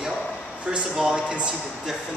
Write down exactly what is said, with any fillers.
First of all, I can see the difference